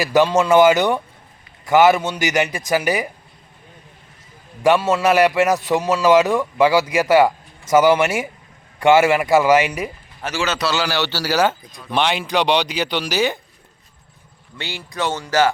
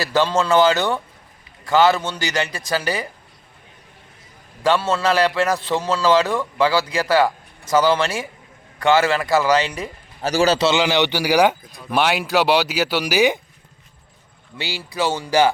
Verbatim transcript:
దమ్మున్నవాడు car ముందు ఇది అంటించండి. దమ్ము ఉన్నా లేకపోయినా సొమ్ము ఉన్నవాడు భగవద్గీత చదవమని కారు వెనకాల రాయండి. అది కూడా త్వరలోనే అవుతుంది కదా. మా ఇంట్లో భగవద్గీత ఉంది, మీ ఇంట్లో ఉందా?